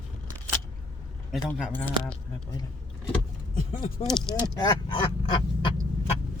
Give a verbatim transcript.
ไม่ต้องครับไม่ต้องครับครับ